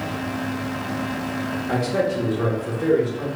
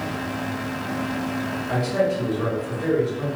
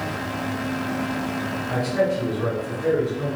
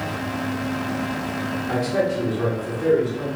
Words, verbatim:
I expect he was right for various